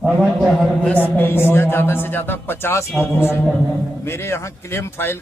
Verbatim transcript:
दस बीस या ज्यादा से ज्यादा पचास लोगों से मेरे यहाँ क्लेम फाइल